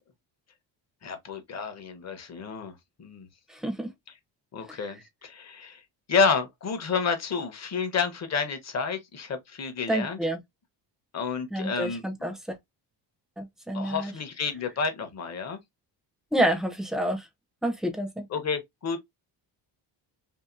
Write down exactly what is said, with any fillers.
Ja, Bulgarien, weißt du, ja, hm, okay. Ja, gut, hör mal zu. Vielen Dank für deine Zeit. Ich habe viel Danke gelernt dir. und, Danke, ich ähm, fand's auch sehr sehr lehrreich. hoffentlich reden wir bald noch mal, ja? Ja, hoffe ich auch. Auf Wiedersehen. Okay, gut.